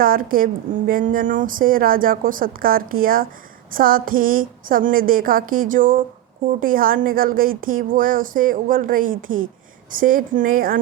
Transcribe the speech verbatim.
प्रकार के व्यंजनों से राजा को सत्कार किया। साथ ही सबने देखा कि जो खूंटी हार निकल गई थी वह उसे उगल रही थी। सेठ ने